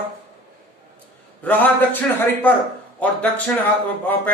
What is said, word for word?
रहा दक्षिण हरिपर और दक्षिण